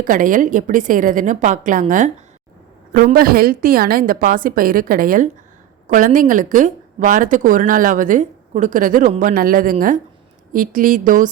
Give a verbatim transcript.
கடையல் எப்படி செய்கிறதுன்னு பார்க்கலாங்க. ரொம்ப ஹெல்த்தியான இந்த பாசிப்பயிறு கடையல் குழந்தைங்களுக்கு வாரத்துக்கு ஒரு நாளாவது கொடுக்கறது ரொம்ப நல்லதுங்க. இட்லி, தோசை